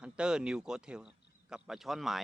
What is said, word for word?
ฮันเตอร์นิวโกเทลกับปลาช่อนหมาย